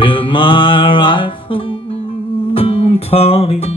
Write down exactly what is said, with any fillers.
with my rifle and Polly.